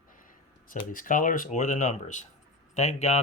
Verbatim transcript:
So these colors or the numbers. Thank God